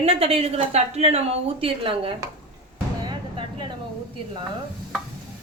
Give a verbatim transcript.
எண்ணெய் தடவி இருக்கிற தட்டில் நம்ம ஊற்றிடலாங்க. அந்த தட்டில் நம்ம ஊற்றிடலாம்.